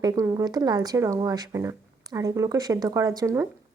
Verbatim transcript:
বেগুনগুলোতে লালচে রঙও আসবে না। আর এগুলোকে সেদ্ধ করার জন্য